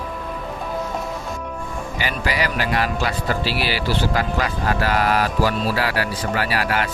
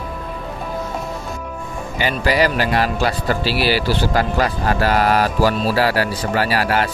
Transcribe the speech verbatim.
N P M dengan kelas tertinggi yaitu Sultan Class, ada Tuan Muda dan di sebelahnya ada